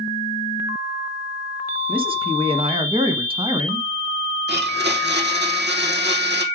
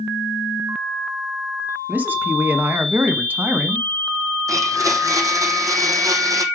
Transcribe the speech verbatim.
Missus Pewee and I are very retiring.